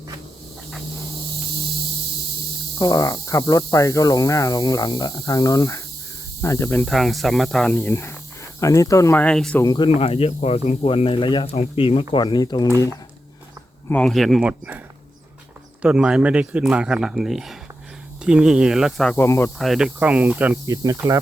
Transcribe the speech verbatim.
ก็ขับรถไปก็ลงหน้าลงหลังก็ทางโน้นน่าจะเป็นทางสัมมทานหินอันนี้ต้นไม้สูงขึ้นมาเยอะพอสมควรในระยะสองปีเมื่อก่อนนี้ตรงนี้มองเห็นหมดต้นไม้ไม่ได้ขึ้นมาขนาดนี้ที่นี่รักษาความปลอดภัยด้วยกล้องวงจรปิดนะครับ